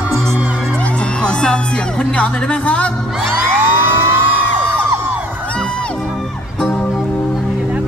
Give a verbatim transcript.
ผมขอทราบเสียงคนงานหน่อยได้ไหมครับ